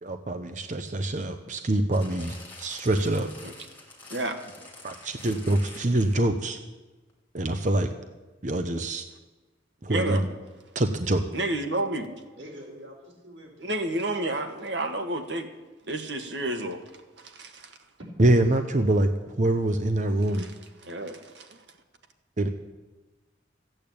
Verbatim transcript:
Y'all probably stretch that shit up. Ski probably stretch it up. Yeah. She just jokes. She just jokes, and I feel like y'all just whoever nigga. took the joke. Nigga, you know me. Nigga, nigga, you know me. I think I know gonna take this shit serious. Yeah, not true, but like whoever was in that room. Yeah. It,